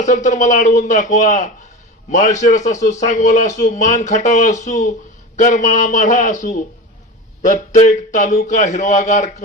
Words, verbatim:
असेल तर मला अडवून दाखवा. माळशिरस असू, सांगोला असू, मान खटाव असू, करमाळा माढा असू, प्रत्येक तालुका हिरवागार